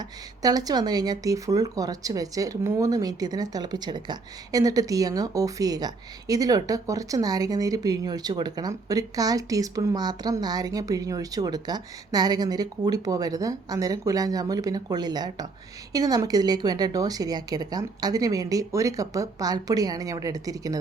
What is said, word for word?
തിളച്ച് വന്നു കഴിഞ്ഞാൽ തീ ഫുൾ കുറച്ച് വെച്ച് ഒരു മൂന്ന് മിനിറ്റ് ഇതിനെ തിളപ്പിച്ചെടുക്കുക. എന്നിട്ട് തീ അങ്ങ് ഓഫ് ചെയ്യുക. ഇതിലോട്ട് കുറച്ച് നാരങ്ങനീര് പിഴിഞ്ഞൊഴിച്ച് കൊടുക്കണം. ഒരു കാൽ ടീസ്പൂൺ മാത്രം നാരങ്ങ പിഴിഞ്ഞൊഴിച്ച് കൊടുക്കുക. നാരങ്ങനീര് കൂടി പോവരുത്, അന്നേരം ഗുലാബ് ജാമുൻ പിന്നെ കൊള്ളില്ല കേട്ടോ. ഇനി നമുക്കിതിലേക്ക് വേണ്ട ഡോ ശരിയാക്കിയെടുക്കാം. അതിനുവേണ്ടി ഒരു കപ്പ് പാൽപ്പൊടിയാണ് ഞാൻ ഇവിടെ എടുത്തിരിക്കുന്നത്.